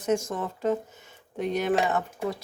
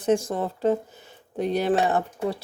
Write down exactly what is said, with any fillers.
से सॉफ्ट। तो ये मैं आपको